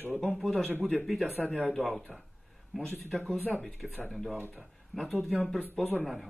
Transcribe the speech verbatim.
On povedal, že bude piť a sadne aj do auta. Môžete takoho zabiť, keď sadne do auta. Na to dvíham prst, pozor na neho.